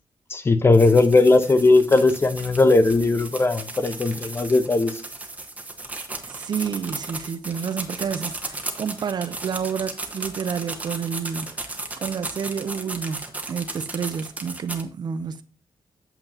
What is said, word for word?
Sí, tal vez al ver la serie y tal vez te animes a leer el libro para, para encontrar más detalles. Sí, sí, sí, tienes razón, porque a veces comparar la obra literaria con el, con la serie, uy, no, eh, te estrellas, como que no, no, no,